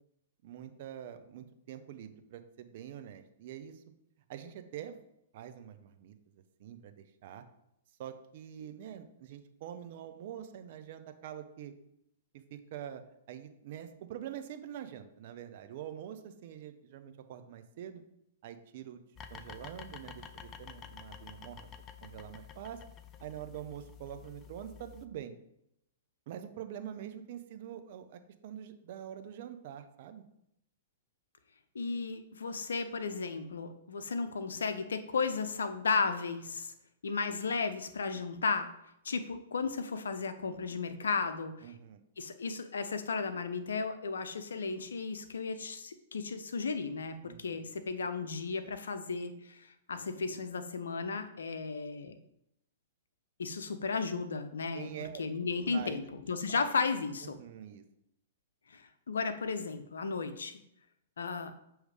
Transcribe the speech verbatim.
muita muito tempo livre, para ser bem honesto. E é isso, a gente até faz umas marmitas, assim, para deixar, só que, né, a gente come no almoço, aí na janta acaba que que fica aí, né, o problema é sempre na janta, na verdade. O almoço, assim, a gente geralmente eu acordo mais cedo, aí tiro descongelando, né, deixo ele até numa aguinha morna pra descongelar mais fácil, aí na hora do almoço coloco no micro-ondas e tá tudo bem. Mas o problema mesmo tem sido a a questão do jan da hora do jantar, sabe? E você, por exemplo, você não consegue ter coisas saudáveis e mais leves para jantar? Tipo, quando você for fazer a compra de mercado, Uhum. isso, isso- essa história da marmita eu, eu acho excelente e é isso que eu ia te, que te sugerir, né? Porque você pegar um dia para fazer as refeições da semana, é, isso super ajuda, né? Quem é Porque ninguém tem faz, tempo. Então você já faz isso. Uhum, isso. Agora, por exemplo, à noite.